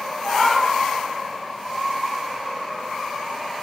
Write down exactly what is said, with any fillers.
(no speech)